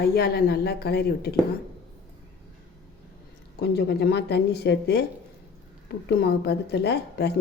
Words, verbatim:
கையால் நல்லா கிளறி விட்டுக்கலாம். கொஞ்சம் கொஞ்சமாக தண்ணி சேர்த்து புட்டு மாவு பதத்தில் பிசைஞ்சு